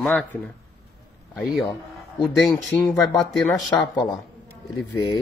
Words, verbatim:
máquina, aí ó, o dentinho vai bater na chapa, ó lá. Ele veio.